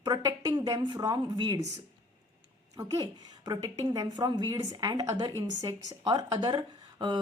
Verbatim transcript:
protecting them from weeds. Okay, protecting them from weeds and other insects or other uh,